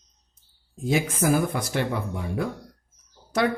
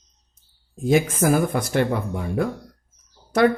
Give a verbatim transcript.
X another first type of bond. Third